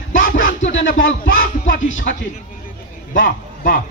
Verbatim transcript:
বাবরান্ত টেনে বল বাঘ বাঘি শাকিল। বাহ বাহ।